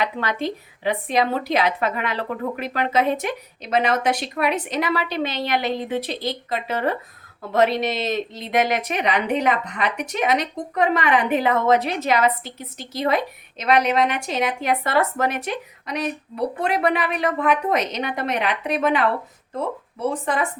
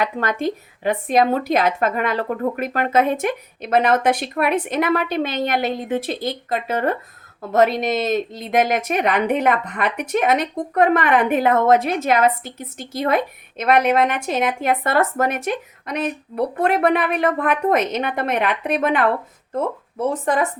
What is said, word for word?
હાથમાંથી રસિયા મુઠિયા અથવા ઘણા લોકો ઢોકળી પણ કહે છે એ બનાવતા શીખવાડીશ। એના માટે મેં અહીંયા લઈ લીધું છે એક કટર ભરીને લીધેલા છે રાંધેલા ભાત છે અને કુકરમાં રાંધેલા હોવા જોઈએ, જે આવા સ્ટીકી સ્ટીકી હોય એવા લેવાના છે। એનાથી આ સરસ બને છે અને બપોરે બનાવેલો ભાત હોય એના તમે રાત્રે બનાવો તો બહુ સરસ